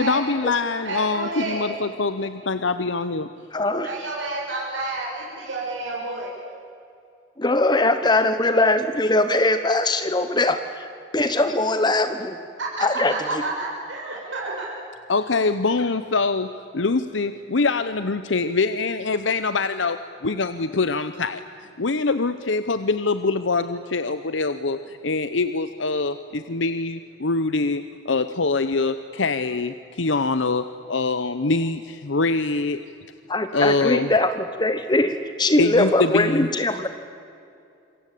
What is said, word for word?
Don't be lying on um, to these motherfucking folks make you think I be on here. Uh, Go after I done realized you can never have my shit over there. Bitch, I'm going live with you. I got to get Okay, boom. So Lucy, we all in the group chat. If, if ain't nobody know, we gonna be put it on the type. We in a group chat, supposed to be in a little Boulevard group chat or whatever, and it was uh, it's me, Rudy, uh, Toya, Kay, Kiana, um, Meech, Red. I, I um, read out the station. She left a brand new template.